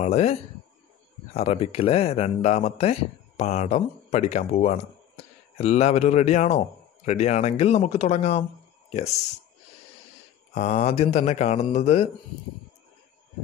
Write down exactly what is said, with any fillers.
നമ്മൾ അറബിക്കിലെ രണ്ടാമത്തെ പാഠം പഠിക്കാൻ പോവുകയാണ്. എല്ലാവരും റെഡിയാണോ? റെഡിയാണെങ്കിൽ നമുക്ക് തുടങ്ങാം. യെസ്. ആദ്യം തന്നെ കാണുന്നത്